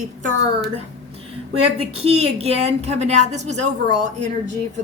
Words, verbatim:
third. We have the key again coming out. This was overall energy for